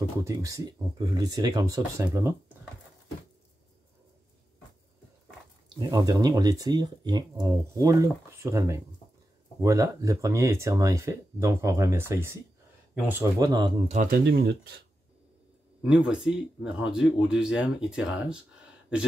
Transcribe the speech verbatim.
L'autre côté aussi, on peut l'étirer comme ça tout simplement. Et en dernier, on l'étire et on roule sur elle-même. Voilà, le premier étirement est fait. Donc, on remet ça ici. Et on se revoit dans une trentaine de minutes. Nous voici rendus au deuxième étirage.